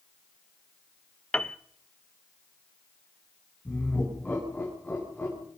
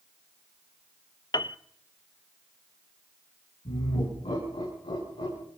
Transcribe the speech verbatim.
(no speech)